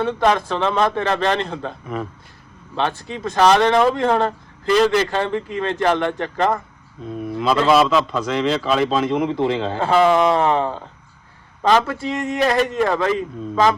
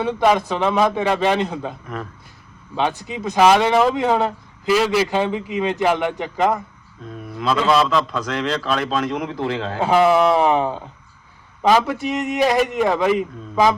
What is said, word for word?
ਉਹਨੂੰ ਤਰਸ ਆਉਂਦਾ, ਮੈਂ ਤੇਰਾ ਵਿਆਹ ਨਹੀਂ ਹੁੰਦਾ। ਬਸ ਕੀ ਫਸਾ ਦੇਣਾ ਉਹ ਵੀ। ਹੁਣ ਫੇਰ ਦੇਖਾਂ ਵੀ ਕਿਵੇਂ ਚੱਲਦਾ ਚੱਕਾ। ਮਤਲਬ ਆਪ ਤਾਂ ਫਸੇ ਵੇ ਕਾਲੇ ਪਾਣੀ ਚ, ਉਹਨੂੰ ਵੀ ਤੋਰੇਗਾ। ਹਾਂ ਪੰਪ ਚੀਜ਼ ਹੀ ਇਹੋ ਜਿਹੀ ਆ ਬਾਈ। ਪੰਪ